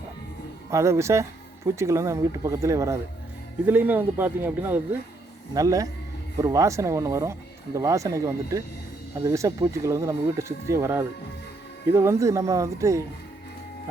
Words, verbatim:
அதை விஷ பூச்சிகள் வந்து நம்ம வீட்டு பக்கத்துலேயே வராது. இதுலேயுமே வந்து பார்த்திங்க அப்படின்னா அது வந்து நல்ல ஒரு வாசனை ஒன்று வரும். அந்த வாசனைக்கு வந்துட்டு அந்த விஷ பூச்சிகள் வந்து நம்ம வீட்டை சுற்றியே வராது. இதை வந்து நம்ம வந்துட்டு